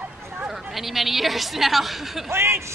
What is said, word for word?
for many, many years now.